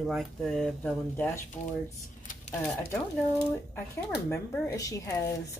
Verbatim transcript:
I like the vellum dashboards. Uh, I don't know, I can't remember if she has